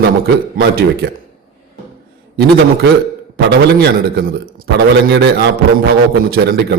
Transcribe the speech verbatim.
നമുക്ക് മാറ്റിവെക്കാം. ഇനി നമുക്ക് പടവലങ്ങയാണ് എടുക്കുന്നത്. പടവലങ്ങയുടെ ആ പുറം ഭാഗമൊക്കെ ഒന്ന് ചിരണ്ടിക്കളയാം.